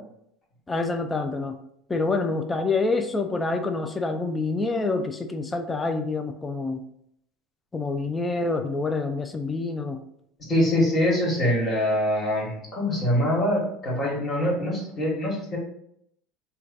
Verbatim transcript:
A esa no tanto, ¿no? Pero bueno, me gustaría eso, por ahí conocer algún viñedo, que sé que en Salta hay, digamos, como, como viñedos y lugares donde hacen vino. Sí, sí, sí, eso es en... ah, ¿cómo se llamaba? Capaz, no, no, no sé, si- no sé si